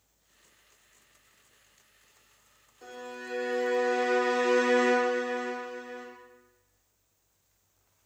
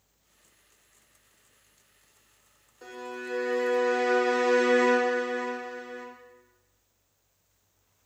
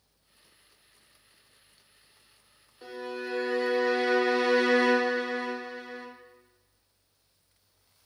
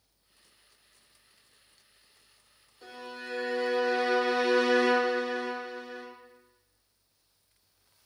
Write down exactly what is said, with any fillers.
(no speech)